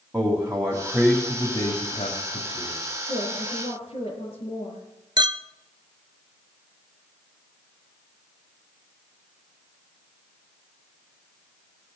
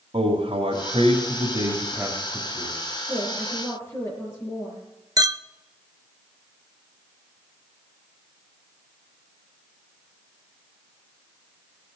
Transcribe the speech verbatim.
Oh, how I prayed for the day to pass quickly. Here, we can walk through it once more.